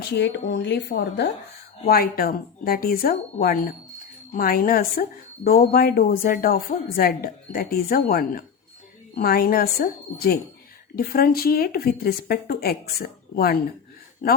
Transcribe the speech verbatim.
differentiate only for the y term, that is a one, minus dou by dou z of z, that is a one, minus j. Differentiate with respect to x, one. Now